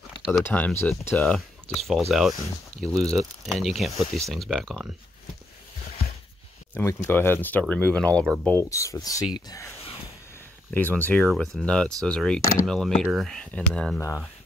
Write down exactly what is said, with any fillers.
Other times it uh, just falls out and you lose it, and you can't put these things back on. Then we can go ahead and start removing all of our bolts for the seat. These ones here with the nuts, those are eighteen millimeter, and then uh,